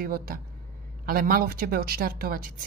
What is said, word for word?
života. Ale malo v tebe odštartovať